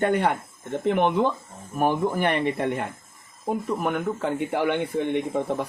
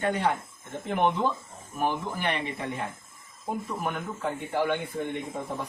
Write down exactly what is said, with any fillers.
kita lihat. Tetapi maudhu', maudhu'nya yang kita lihat. Untuk menentukan, kita ulangi sekali lagi para sahabat